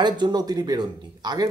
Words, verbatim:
এর জন্য তিনি বেরোননি। আগের